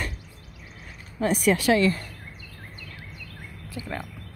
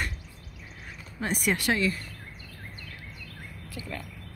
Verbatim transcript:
Let's see, I'll show you. Check it out.